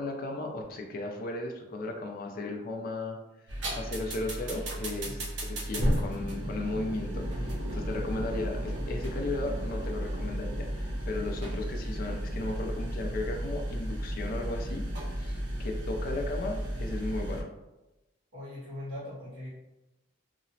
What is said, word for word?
en la cama o se queda fuera y después cuando la cama va a hacer el home a, a cero cero cero, pues se quiebra con, con el movimiento. Entonces te recomendaría ese calibrador, no te lo recomendaría, pero los otros que sí son, es que no me acuerdo cómo se llama, creo que era como inducción o algo así, que toca la cama, ese es muy bueno. Oye, qué buen dato, porque